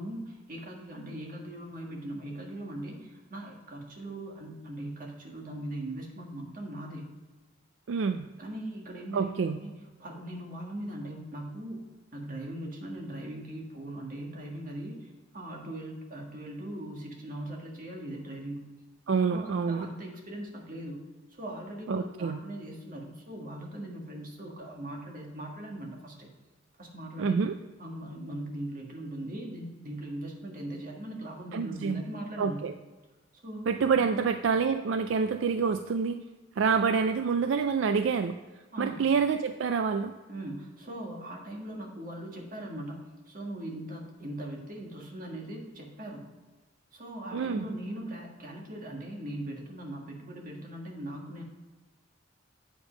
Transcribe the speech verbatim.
ఏకాకి అంటే ఏకగ్రీవంగా పెట్టినాం. ఏకగ్రీవం అంటే నా ఖర్చులు అన్ అంటే ఖర్చులు దాని మీద ఇన్వెస్ట్‌మెంట్ మొత్తం నాదే. హ్మ్. కానీ ఇక్కడ ఏం ఓకే. జరిగిందంటే ఆహ్, నేను వాళ్ళ మీద అంటే నాకు నాకు డ్రైవింగ్ వచ్చినా నేను డ్రైవింగ్‌కి పోను. అంటే డ్రైవింగ్ అది ఆహ్, పన్నెండు ఆహ్, పన్నెండు అవర్స్ అవర్స్ అట్లా చేయాలి ఇది డ్రైవింగ్. సో, అవును. అంత అవును. అంత ఎక్స్‌పీరియన్స్ నాకు లేదు. సో, ఆల్రెడీ వాళ్ళు ఓకే. దాంట్లోనే చేస్తున్నారు. సో, వాళ్ళతో నేను ఫ్రెండ్స్‌తో ఒక మాట్లాడే మాట్లాడానన్నమాట ఫస్టే. ఫస్ట్ మాట్లాడి హుహు. ఆహ్, మ మనకి దీంట్లో ఎట్లుంటుంది? దీ దీంట్లో ఇన్వెస్ట్‌మెంట్ ఎంత చేయాలి? మనకి లాభం ఎంత చేయాలి? ఎట్లుంటుందని మాట్లాడాను. ఓకే. సో, పెట్టుబడి ఎంత పెట్టాలి? మనకి ఎంత తిరిగి వస్తుంది? రాబడి అనేది ముందుగానే వాళ్ళనడిగారు. ఆ! మరి క్లియర్‌గా చెప్పారా వాళ్ళు? హ్మ్. సో, ఆ టైంలో నాకు వాళ్ళు చెప్పారనమాట. సో, "నువ్వు ఇంత ఇంత పెడితే ఇంతొస్తుందనేది" చెప్పారు. సో, ఆ హ్మ్. టైంలో నేను క్యా కాలిక్యులేట్ అంటే నేను పెడుతున్నాను. నా పెట్టుబడి పెడుతున్నా అంటే నాకు నేను